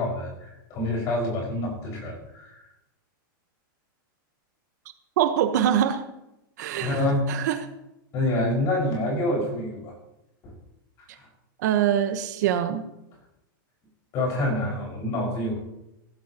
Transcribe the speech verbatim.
好的，同学杀死把他脑子吃了。好吧，啊，那你来，那你来给我出一个吧，呃，行，不要太难啊，我脑子有。